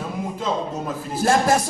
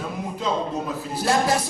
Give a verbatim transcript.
La personne